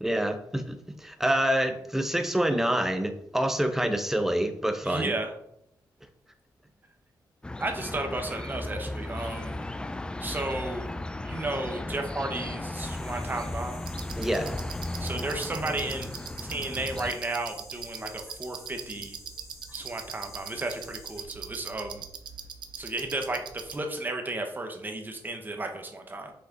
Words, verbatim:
Yeah. uh, the six one nine, also kind of silly, but fun. Yeah. I just thought about something else, actually. Um, so, you know, Jeff Hardy's Swanton Bomb? Yeah. So there's somebody in T N A right now doing like a four fifty Swanton Bomb. It's actually pretty cool, too. It's, um, so, yeah, he does like the flips and everything at first, and then he just ends it like a Swanton.